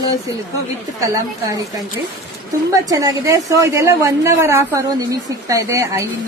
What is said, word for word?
Silk with Kalamkari ಕಂಡ್ರಿ, ತುಂಬಾ ಚೆನ್ನಾಗಿದೆ. ಸೊ ಇದೆಲ್ಲ ಒನ್ ಅವರ್ ಆಫರ್ ನಿಮಗೆ ಸಿಗ್ತಾ ಇದೆ. ಐ